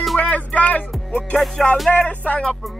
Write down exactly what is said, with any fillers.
Anyways, guys, we'll catch y'all later. Sign up for me.